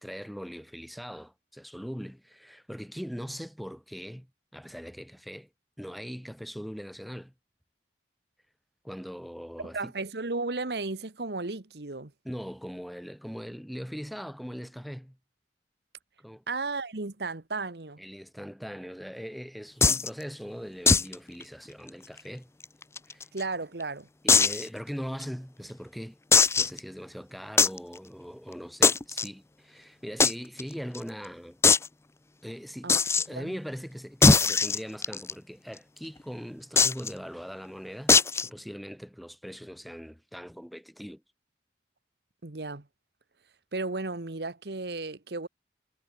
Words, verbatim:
traerlo liofilizado, o sea, soluble. Porque aquí no sé por qué, a pesar de que hay café, no hay café soluble nacional. Cuando así, Café soluble me dices como líquido. no, como el, como el liofilizado, como el Nescafé, como Ah, el instantáneo. el instantáneo, o sea, e- e- es un proceso, ¿no? De li- liofilización del café. Claro, claro. Eh, pero aquí no lo hacen, no sé por qué. No sé si es demasiado caro o, o no sé. Sí. Mira, si, si hay alguna. Eh, sí, Ah, a mí me parece que, se, que, que tendría más campo, porque aquí con, está algo devaluada la moneda, posiblemente los precios no sean tan competitivos. ya. Pero bueno, mira que, qué bueno.